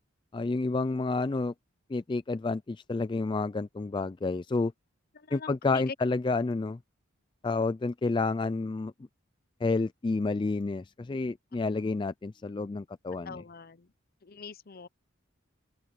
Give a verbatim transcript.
Ah, yung ibang mga ano, tine-take advantage talaga yung mga gan'tong bagay. So, yung pagkain talaga ano 'no, tawag dun, kailangan healthy, malinis kasi nilalagay natin sa loob ng katawan, eh. Katawan, mismo.